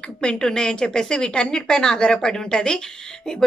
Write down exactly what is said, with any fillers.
Equipment ఉన్నాయని చెప్పేసి వీటన్నిటిపైన ఆధారపడి ఉంటుంది. ఇప్పుడు